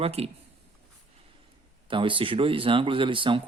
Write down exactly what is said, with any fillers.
aqui. Então, esses dois ângulos, eles são